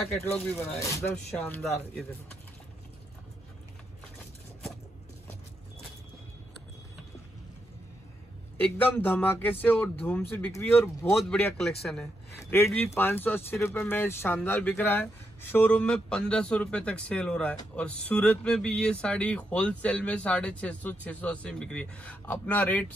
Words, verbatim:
Catalogue भी बना है एकदम शानदार। ये देखो एकदम धमाके से और धूम से बिक्री और बहुत बढ़िया कलेक्शन है। रेट भी पाँच सौ अस्सी रुपए में शानदार बिक रहा है। शोरूम में पंद्रह सौ रुपए तक सेल हो रहा है और सूरत में भी ये साड़ी होलसेल में साढ़े छह सौ छह सौ अस्सी में बिक रही है। अपना रेट